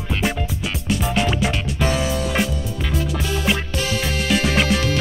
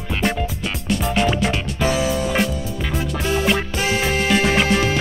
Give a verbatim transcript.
(no speech)